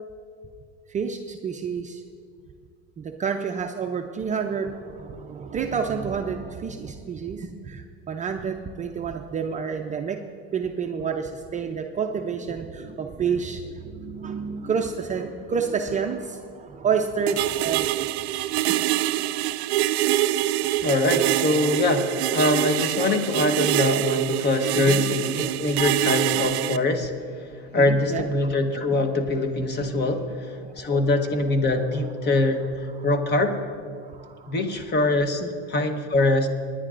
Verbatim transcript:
fish species. The country has over three thousand two hundred fish species. one hundred twenty-one of them are endemic. Philippine waters sustain the cultivation of fish, crustaceans, oysters, and alright, so yeah, um, I just wanted to add on that one because there is a major type of forests are distributed throughout the Philippines as well. So that's gonna be the deep rock carp, beech forest, pine forest,